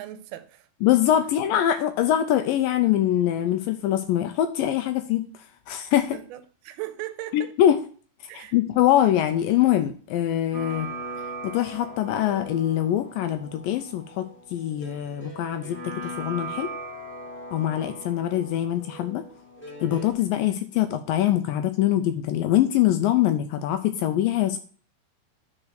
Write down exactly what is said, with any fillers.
أنسب. بالضبط، يعني ع زعتر إيه يعني من من فلفل أسمر، حطّي أي حاجة فيهم. بالضبط. مش حوار يعني، المهم آآ بتروحي حاطة بقى الwok على البوتاجاز وتحطّي مكعب زبدة كده صغنّن حلو، أو معلقة سمنة بلدي زي ما أنتِ حابة. البطاطس بقى يا ستي هتقطّعيها مكعبات نونو جدًا، لو أنتِ مش ضامنة إنِّك هتعرفي تسويها يا س